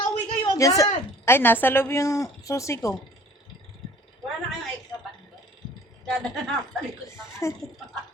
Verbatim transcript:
Pauwi kayo agad. Sa, ay, nasa loob yung susi ko. Wala na kayong extra pan doon. Dada na nakalikot ng ano.